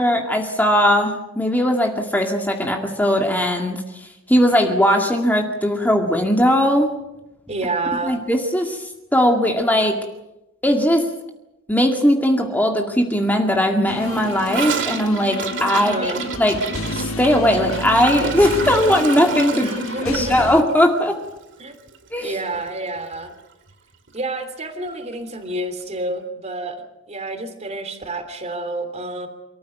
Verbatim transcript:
I saw, maybe it was like the first or second episode, and he was like watching her through her window. Yeah. Like, this is so weird. Like, it just makes me think of all the creepy men that I've met in my life, and I'm like, I like stay away. Like, I, I want nothing to do with the show. Yeah, yeah. Yeah, it's definitely getting some used to, but yeah, I just finished that show. Um